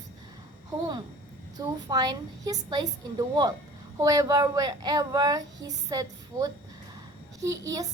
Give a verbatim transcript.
home to find his place in the world. However, wherever he set foot, he is